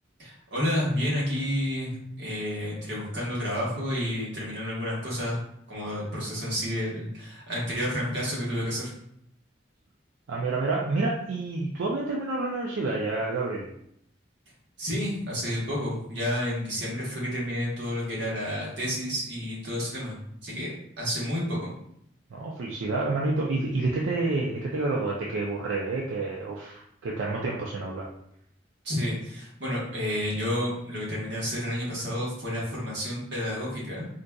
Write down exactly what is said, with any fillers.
Hola, bien aquí eh, entre buscando trabajo y terminando algunas cosas como el proceso en sí del anterior reemplazo que tuve que hacer. Ah, mira, mira, mira, ¿y tú habías terminado la universidad ya, Gabriel? Sí, hace poco, ya en diciembre fue que terminé todo lo que era la tesis y todo ese tema, así que hace muy poco. No, felicidades, hermanito. ¿Y, y de qué te, de qué te graduaste? Que borré, ¿eh? Que, uf, que tenemos tiempo sin hablar. Sí, bueno, eh, yo lo que terminé de hacer el año pasado fue la formación pedagógica.